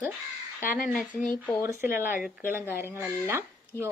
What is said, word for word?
കാരണം എന്താ വെച്ച് കഴിഞ്ഞാൽ ഈ പോർസിലുള്ള അഴുക്കുകളും കാര്യങ്ങളെല്ലാം ഈ